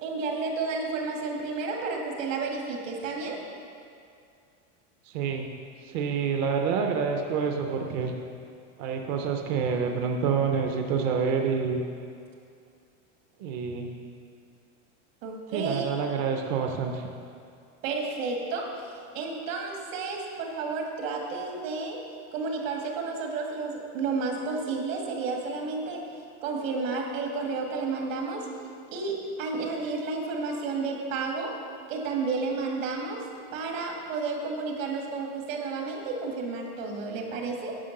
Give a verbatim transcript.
enviarle toda la información primero para que usted la verifique, ¿está bien? Sí, sí, la verdad agradezco eso porque hay cosas que de pronto necesito saber y, y okay. Sí, la verdad le agradezco bastante. Perfecto. Entonces, por favor, trate de comunicarse con nosotros lo, lo más posible. Sería solamente confirmar el correo que le mandamos y añadir la información de pago que también le mandamos para poder comunicarnos con usted nuevamente y confirmar todo. ¿Le parece?